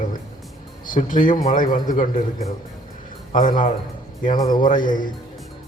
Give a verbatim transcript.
சுற்றியும் மழை வந்து கொண்டிருக்கிறது. அதனால் எனது உரையை